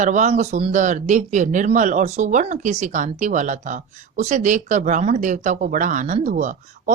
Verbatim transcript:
सर्वांग सुंदर, दिव्य, निर्मल और सुवर्ण की सी कांति वाला था। उसे देखकर ब्राह्मण देवता को बड़ा आनंद हुआ और